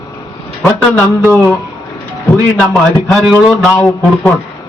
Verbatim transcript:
ಒಟ್ಟು ನಮ್ದು ಕುರಿ ನಮ್ಮ ಅಧಿಕಾರಿಗಳು ನಾವು ಕೂಡ್ಕೊಂಡು